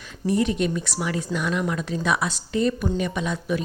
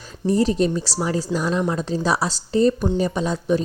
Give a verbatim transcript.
ನೀರಿಗೆ ಮಿಕ್ಸ್ ಮಾಡಿ ಸ್ನಾನ ಮಾಡೋದ್ರಿಂದ ಅಷ್ಟೇ ಪುಣ್ಯ ಫಲ ದೊರೆಯುತ್ತೆ.